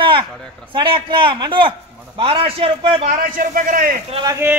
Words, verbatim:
साडे अकरा मांडू बाराशे रुपये बाराशे रुपये करा.